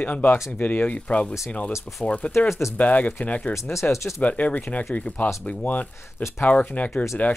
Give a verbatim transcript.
The unboxing video, you've probably seen all this before, but there's this bag of connectors, and this has just about every connector you could possibly want. There's power connectors. It actually